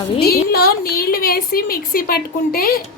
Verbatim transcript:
దీనిలో నీళ్లు వేసి మిక్సీ పట్టుకుంటే